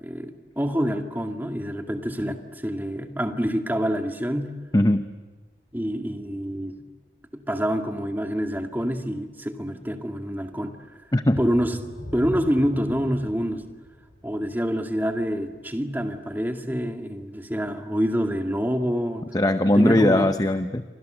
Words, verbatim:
eh, ojo de halcón, ¿no? Y de repente se le, se le amplificaba la visión Ujú. y, y pasaban como imágenes de halcones y se convertía como en un halcón por unos, por unos minutos, ¿no? Unos segundos. O decía velocidad de chita, me parece, eh, decía oído de lobo, Será como un tenía druida, como, básicamente.